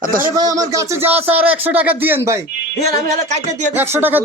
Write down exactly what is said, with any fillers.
আরে ভাই আমার কাছে যা আছে আর একশো টাকা দিয়েন ভাই, আমি হলে কাটে দিয়ে একশো টাকা